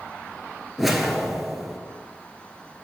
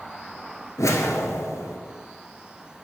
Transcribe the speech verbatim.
(no speech)